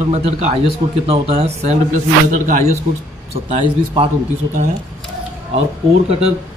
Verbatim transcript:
Method का I S code कितना होता है? सैंड रिप्लेसमेंट मेथड का आई एस कोड सत्ताईस बीस पार्ट उनतीस होता है और कोर कटर